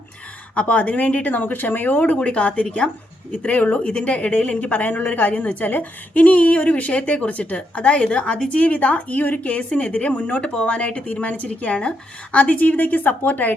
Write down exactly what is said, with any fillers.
അപ്പോൾ അതിന് വേണ്ടിയിട്ട് നമുക്ക് ക്ഷമയോടുകൂടി കാത്തിരിക്കാം. ഇത്രയേ ഉള്ളൂ. ഇതിൻ്റെ ഇടയിൽ എനിക്ക് പറയാനുള്ളൊരു കാര്യം എന്ന് വെച്ചാൽ, ഇനി ഈ ഒരു വിഷയത്തെക്കുറിച്ചിട്ട്, അതായത് അതിജീവിത ഈ ഒരു കേസിനെതിരെ മുന്നോട്ട് പോകാനായിട്ട് തീരുമാനിച്ചിരിക്കുകയാണ്. അതിജീവിതയ്ക്ക് സപ്പോർട്ടായിട്ട്